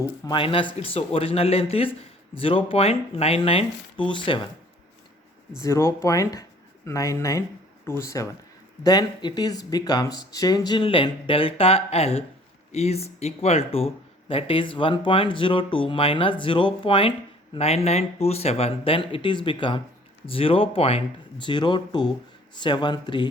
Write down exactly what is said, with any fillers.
minus its original length is zero point nine nine two seven. zero point nine nine two seven. Then it is becomes change in length delta L is equal to, that is one point zero two minus zero point nine nine two seven. Then it is become zero point zero two seven three